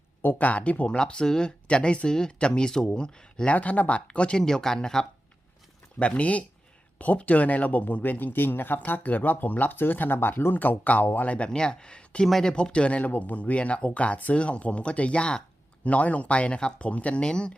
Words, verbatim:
โอกาสที่ผมรับซื้อจะได้ซื้อจะมีสูงแล้วธนบัตรก็เช่นเดียวกันนะครับแบบนี้พบเจอในระบบหมุนเวียนจริงๆนะครับถ้าเกิดว่าผมรับซื้อธนบัตรรุ่นเก่าๆอะไรแบบเนี้ยที่ไม่ได้พบเจอในระบบหมุนเวียนนะโอกาสซื้อของผมก็จะยากน้อยลงไปนะครับผมจะเน้น